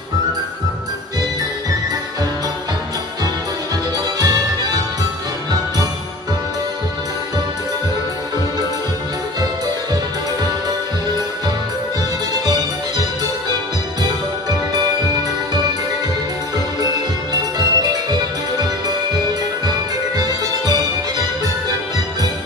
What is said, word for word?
(no speech)